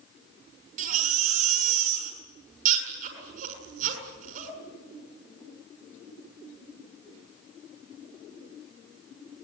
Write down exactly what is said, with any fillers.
(no speech)